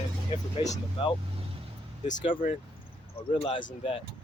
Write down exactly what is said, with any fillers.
information about discovering or realizing that